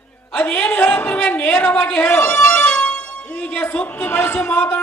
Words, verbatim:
ಅದೇನು ಹೇಳ್ತೀವಿ ನೇರವಾಗಿ ಹೇಳು. ಹೀಗೆ ಸುತ್ತಿ ಬಳಸಿ ಮಾತಾಡ